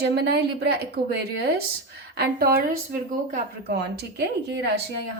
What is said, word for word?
Gemini, Libra, Aquarius and taurus, Virgo, Capricorn. ठीक है, ये राशियां यहाँ